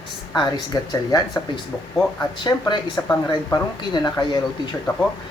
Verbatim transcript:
Aris Gatchalian sa Facebook po. At syempre, isa pang red parungki na naka-yellow t-shirt ako